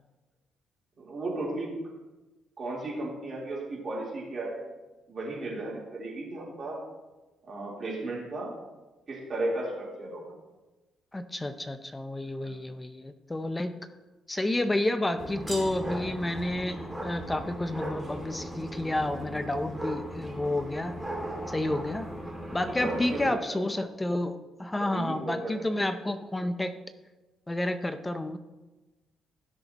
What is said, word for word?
वो टोटली कौन सी कंपनी आती है, उसकी पॉलिसी क्या है, वही निर्धारित करेगी कि आपका प्लेसमेंट का किस तरह का स्ट्रक्चर होगा। अच्छा अच्छा अच्छा, वही वही है वही है। तो लाइक सही है भैया। बाकी तो अभी मैंने अ, काफ़ी कुछ मतलब अभी सीख लिया और मेरा डाउट भी वो हो गया, सही हो गया। बाकी अब ठीक है, आप सो सकते हो। हाँ हाँ अभी भी हाँ, सो बाकी तो मैं रहे आपको कांटेक्ट वगैरह करता रहूँगा।